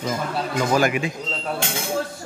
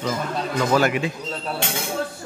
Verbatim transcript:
ল'ব লাগে দেই।